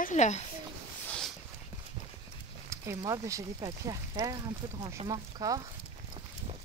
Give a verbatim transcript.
Là. Et moi, ben, j'ai des papiers à faire, un peu de rangement encore.